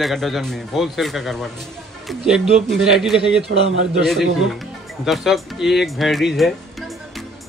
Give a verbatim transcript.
Dozen में wholesale का करवा रहे। एक दो वैरायटी दिखाइए थोड़ा हमारे दर्शकों को। दर्शक ये एक वेराइटीज है